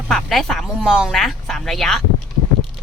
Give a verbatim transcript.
ปรับได้สามมุมมองนะสามระยะ